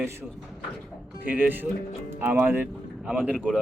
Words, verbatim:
এসো, ফিরে এসো আমাদের আমাদের গোলা